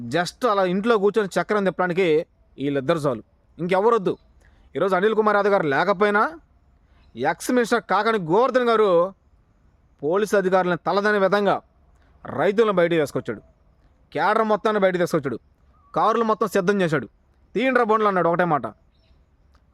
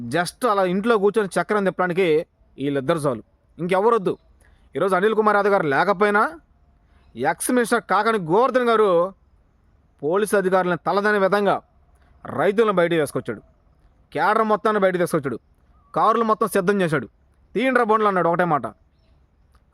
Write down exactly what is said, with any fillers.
Just అలా ఇంట్లో కూర్చొని చక్రం తిప్పడానికి వీళ్ళిద్దరు చాలు, ఇంకెవరొద్దు. ఈరోజు అనిల్ కుమార్ యాదవ్ గారు లేకపోయినా ఎక్స్ మినిస్టర్ కాకాని గోవర్ధన్ గారు పోలీసు అధికారులను తలదనే విధంగా రైతులను బయట తీసుకొచ్చాడు, క్యాడర్ మొత్తాన్ని బయట తీసుకొచ్చాడు, కారులు మొత్తం సిద్ధం చేశాడు. తీయండ్రా బండ్లు అన్నాడు ఒకటే మాట.